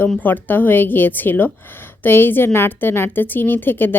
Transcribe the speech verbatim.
একদম ভর্তা হয়ে গিয়েছিল। তো এই যে নাড়তে নাড়তে চিনি থেকে